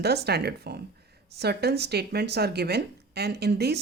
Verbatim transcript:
the standard form. Certain statements are given and in these